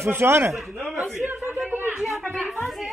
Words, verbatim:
Funciona? Não, meu filho. Funciona, tá aqui a comidinha, acabei de fazer.